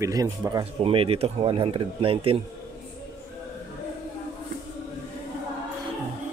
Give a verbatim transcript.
bilhin, baka pumedi to one nineteen.